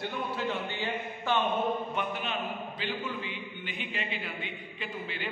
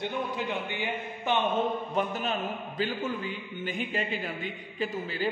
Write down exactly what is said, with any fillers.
ਜਦੋਂ ਉੱਥੇ ਜਾਂਦੀ ਹੈ ਤਾਂ ਉਹ ਵੰਦਨਾ ਨੂੰ ਬਿਲਕੁਲ ਵੀ ਨਹੀਂ ਕਹਿ ਕੇ ਜਾਂਦੀ ਕਿ ਤੂੰ ਮੇਰੇ